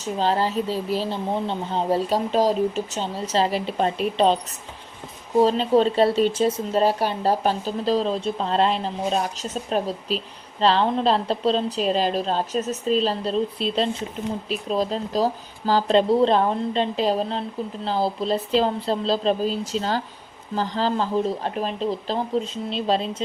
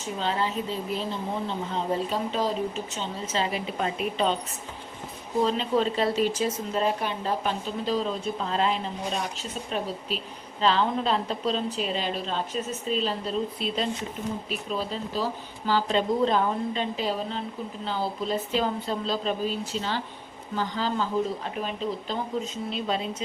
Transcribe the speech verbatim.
శ్రీ వారాహి దేవ్యే నమో నమః. Welcome to our YouTube channel Chaganti party talks. కోరిన కోరికలు తీర్చే సుందరకాండ పంతొమ్మిదవ రోజు పారాయణము. రాక్షస ప్రవృత్తి. రావణుడు అంతఃపురం చేరాడు. రాక్షస స్త్రీలందరూ సీతను చుట్టుముట్టి క్రోధంతో, మా ప్రభువు రావణుడంటే ఎవరిని అనుకుంటున్నావు? పులస్త్య వంశంలో ప్రభవించిన మహామహుడు. అటువంటి ఉత్తమ పురుషుణ్ణి వరించ